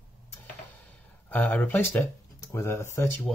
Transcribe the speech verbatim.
Uh, I replaced it with a thirty watt